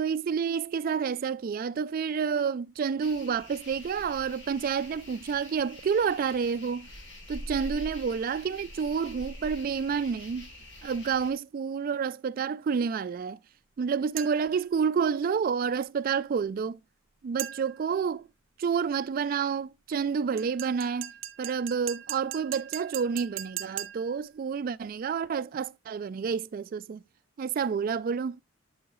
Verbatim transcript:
तो इसलिए इसके साथ ऐसा किया। तो फिर अ, चंदू वापस ले गया और पंचायत ने पूछा कि अब क्यों लौटा रहे हो। तो चंदू ने बोला कि मैं चोर हूँ पर बेईमान नहीं। अब गांव में स्कूल और अस्पताल खुलने वाला है। मतलब उसने बोला कि स्कूल खोल दो और अस्पताल खोल दो, बच्चों को चोर मत बनाओ, चंदू भले ही बनाए पर अब और कोई बच्चा चोर नहीं बनेगा, तो स्कूल बनेगा और अस- अस्पताल बनेगा इस पैसों से। ऐसा बोला। बोलो।